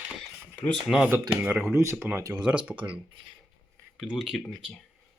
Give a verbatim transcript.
Плюс вона адаптивна, регулюється по натягу. Зараз покажу. Підлокітники.